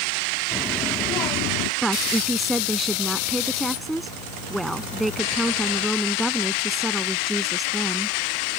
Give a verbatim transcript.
But if he said they should not pay the taxes, well, they could count on the Roman governor to settle with Jesus then.